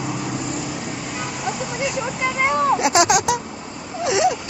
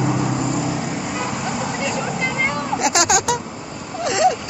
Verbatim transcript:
अब तुम मुझे शूट कर रहे हो।